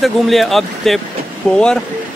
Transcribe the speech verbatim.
घूम लिया, अब थे पोवर